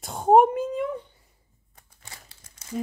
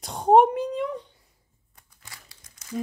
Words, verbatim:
Trop mignon.